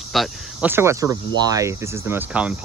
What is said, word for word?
But let's talk about sort of why this is the most common